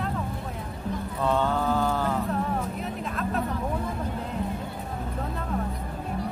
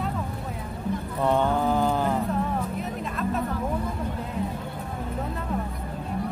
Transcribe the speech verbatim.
따가 온 거야. 아. 그래서 이 언니가 아파서 못 오는데 전화가 왔어.